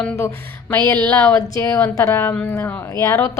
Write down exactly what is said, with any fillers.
ಒಂದು ಮೈಯೆಲ್ಲ ಒಜ್ಜೆ ಒಂಥರ ಯಾರೋ